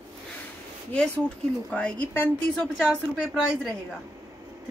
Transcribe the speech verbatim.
ये सूट की लुक आएगी। पैंतीस सौ पचास रुपए प्राइस रहेगा।